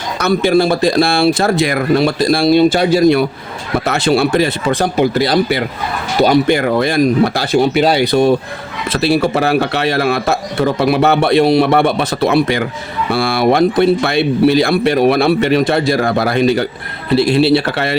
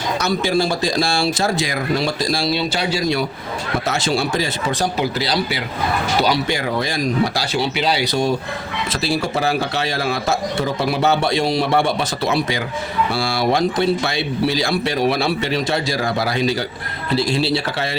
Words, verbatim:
ampere ng bati ng charger, ng bati ng yung charger nyo, mataas yung ampere. For example, three ampere, two ampere, o yan, mataas yung ampere. So sa tingin ko parang kakaya lang ata. Pero pag mababa yung mababa pa sa two ampere, mga one point five milliampere o one ampere yung charger, ah, para hindi hindi hindi niya kakaya